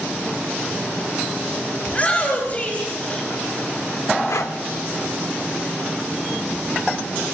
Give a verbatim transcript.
(no speech)